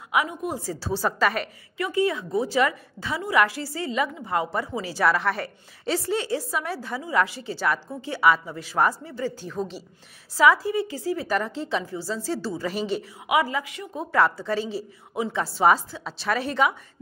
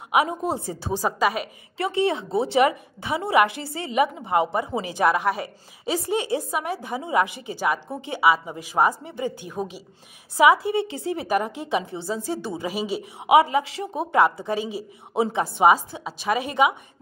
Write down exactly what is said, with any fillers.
अनुकूल सिद्ध हो सकता है, क्योंकि यह गोचर धनु राशि से लग्न भाव पर होने जा रहा है। इसलिए इस समय धनु राशि के जातकों के आत्मविश्वास में वृद्धि होगी। साथ ही वे किसी भी तरह के कंफ्यूजन से दूर रहेंगे और लक्ष्यों को प्राप्त करेंगे। उनका स्वास्थ्य अच्छा रहेगा,